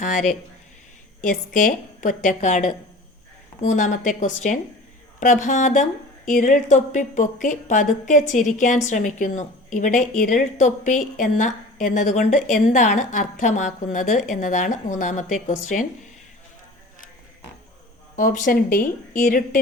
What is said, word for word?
ആര്? S K Pottekkatt. മൂന്നാമത്തെ question, പ്രഭാതം ഇരുൾ തൊപ്പി പൊക്കി പതുക്കെ ചിരിക്കാൻ ശ്രമിക്കുന്നു. ഇവിടെ ഇരുൾ തൊപ്പി എന്ന എന്നതുകൊണ്ട് എന്താണ് അർത്ഥമാക്കുന്നത് എന്നതാണ് മൂന്നാമത്തെ ക്വസ്റ്റ്യൻ. ഓപ്ഷൻ ഡി, ഇരുട്ടി